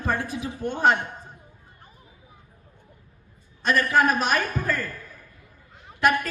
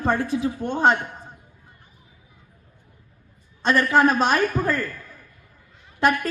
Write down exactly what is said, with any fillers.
படிச்சுட்டு போகாது. அதற்கான வாய்ப்புகள் தட்டி